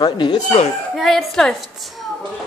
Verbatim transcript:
Right, nee, jetzt läuft. Ja, jetzt läuft's.